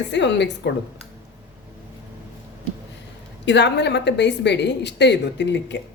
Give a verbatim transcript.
ಒಂದು ಮಿಕ್ಸ್ ಕೊಡೋದು. ಇದಾದಮೇಲೆ ಮತ್ತೆ ಬೇಯಿಸಬೇಡಿ, ಇಷ್ಟೇ ಇದು ತಿನ್ನಲಿಕ್ಕೆ.